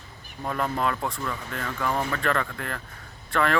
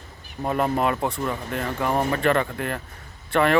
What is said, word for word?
ਮਾਲਾ ਮਾਲ ਪਸ਼ੂ ਰੱਖਦੇ ਆ, ਗਾਵਾਂ ਮੱਝਾਂ ਰੱਖਦੇ ਆ, ਚਾਹੇ